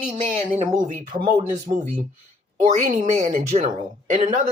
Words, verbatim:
any man in the movie promoting this movie or any man in general. And another